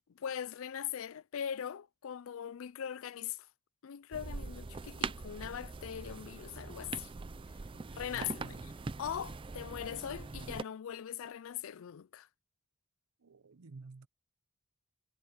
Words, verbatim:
puedes renacer, pero como un microorganismo, un microorganismo chiquitico, una bacteria, un virus, algo así. Renace. O te mueres hoy y ya no vuelves a renacer nunca. Oye, no.